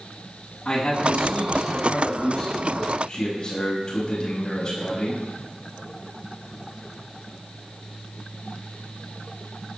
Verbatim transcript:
I had this uh, horrendous chips are two centimeters gravity.